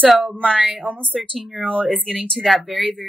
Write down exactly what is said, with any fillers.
So my almost thirteen year old is getting to that very, very